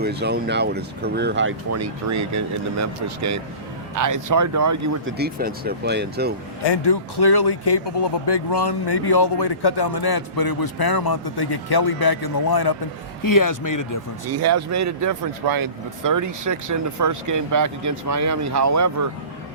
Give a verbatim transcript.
His own now with his career high twenty-three again in the Memphis game. Uh, it's hard to argue with the defense they're playing too. And Duke clearly capable of a big run, maybe all the way to cut down the nets, but it was paramount that they get Kelly back in the lineup, and he has made a difference. He has made a difference, Brian. thirty-six in the first game back against Miami. However,